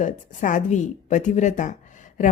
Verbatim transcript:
साध्वी, पतिव्रता